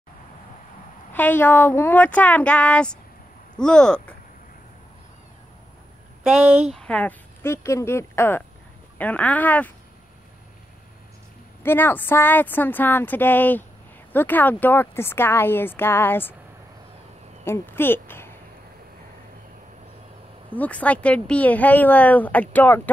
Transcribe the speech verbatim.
Hey y'all, one more time guys. Look. They have thickened it up. And I have been outside sometime today. Look how dark the sky is, guys. And thick. Looks like there'd be a halo, a dark, dark